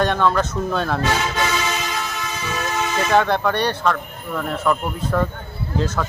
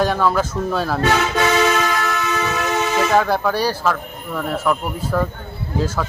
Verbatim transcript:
যেন আমরা শূন্যয় নামিয়ে আনতে পারি। সেটার ব্যাপারে মানে সর্ববিষয়ক যে